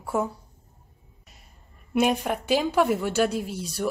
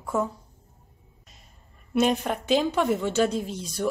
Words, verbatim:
Nel frattempo avevo già diviso